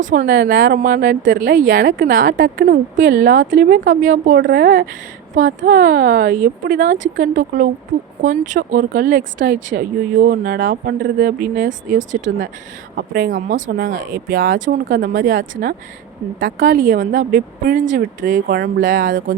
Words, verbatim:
சொன்ன நேரமானு தெரில. எனக்கு நான் டக்குன்னு உப்பு எல்லாத்துலேயுமே கம்மியாக போடுறேன். பார்த்தா எப்படி தான் சிக்கன் தொக்கில் உப்பு கொஞ்சம் ஒரு கல் எக்ஸ்ட்ரா ஆயிடுச்சு. ஐயோ என்னடா பண்ணுறது அப்படின்னு யோசிச்சுட்டு இருந்தேன். அப்புறம் எங்கள் அம்மா சொன்னாங்க, எப்பயாச்சும் உனக்கு அந்த மாதிரி ஆச்சுன்னா தக்காளியை வந்து அப்படியே பிழிஞ்சு விட்டுரு குழம்புல, அதை கொஞ்சம்